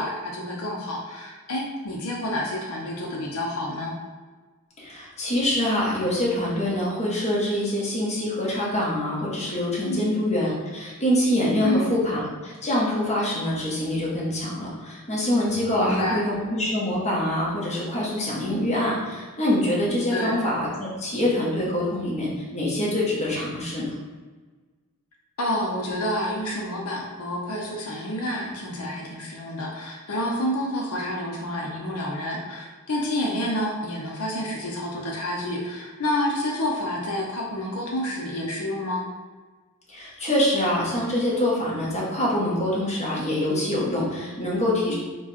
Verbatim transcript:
那就会更好。哎，你见过哪些团队做得比较好呢？其实啊，有些团队呢会设置一些信息核查岗啊，或者是流程监督员，定期演练和嗯，复盘，这样突发时呢执行力就更强了。那新闻机构啊明白。还会用故事模板啊，或者是快速响应预案。那你觉得这些方对。法啊，在企业团队沟通里面，哪些最值得尝试呢？哦，我觉得啊，用式模板和快速响应预案听起来还挺实用的，能让分工和核查流程啊一目了然。定期演练呢，也能发现实际操作的差距。那这些做法在跨部门沟通时也适用吗？确实啊，像这些做法呢，在跨部门沟通时啊，也尤其有用，能够提